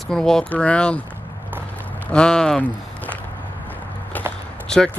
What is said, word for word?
Just gonna walk around, um, check